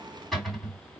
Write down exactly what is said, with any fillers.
(no speech)